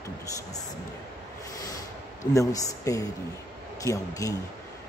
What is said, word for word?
tudo sozinha. Não espere que alguém